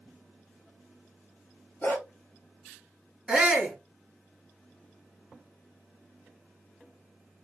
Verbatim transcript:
Hey!